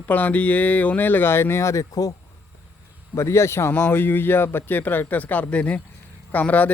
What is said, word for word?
ਪਲਾਂ ਦੀ ਇਹ ਉਹਨੇ ਲਗਾਏ ਨੇ। ਆ ਦੇਖੋ ਵਧੀਆ ਛਾਵਾਂ ਹੋਈ ਹੋਈ ਆ, ਬੱਚੇ ਪ੍ਰੈਕਟਿਸ ਕਰਦੇ ਨੇ। ਕਮਰਾ